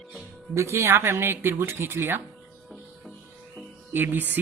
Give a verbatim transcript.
देखिए यहाँ पे हमने एक त्रिभुज खींच लिया ए बी सी।